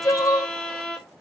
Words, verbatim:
(no speech)